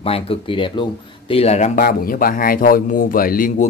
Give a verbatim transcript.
màn cực kỳ đẹp luôn. Tuy là RAM ba bộ nhớ ba mươi hai thôi, mua về liên quân